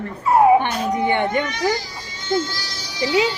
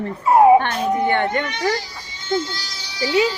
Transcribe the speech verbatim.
ਹਾਂਜੀ ਆ ਜਾ ਚੱਲੀਏ।